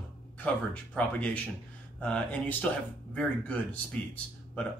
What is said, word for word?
coverage propagation, uh, and you still have very good speeds. But